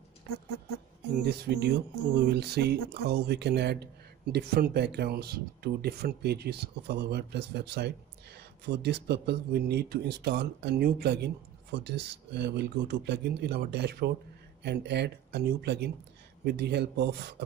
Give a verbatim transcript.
In this video we will see how we can add different backgrounds to different pages of our WordPress website. For this purpose we need to install a new plugin. For this uh, we'll go to plugin in our dashboard and add a new plugin. With the help of a